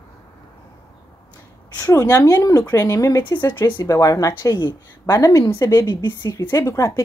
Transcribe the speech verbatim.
True, nyamia nim no kra ni me meti se Tracy be ware na cheye. Ba na menim se baby be secret. E bi kra